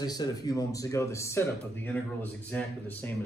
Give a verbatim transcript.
As I said a few moments ago, the setup of the integral is exactly the same as